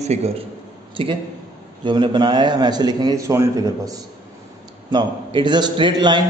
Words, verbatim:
Figure, ठीक है, जो हमने बनाया है हम ऐसे लिखेंगे सोनल फिगर बस। Now it is a straight line